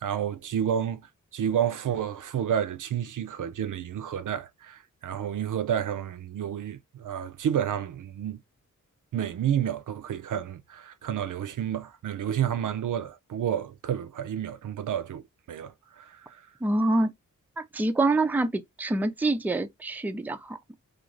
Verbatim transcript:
然后极光极光覆覆盖着清晰可见的银河带，然后银河带上有啊、呃基本上嗯每一秒都可以看看到流星吧，那个流星还蛮多的，不过特别快，一秒钟不到就没了。哦，那极光的话，比什么季节去比较好呢？